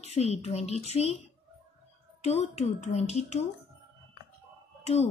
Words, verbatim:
three twenty-three, two two twenty-two, two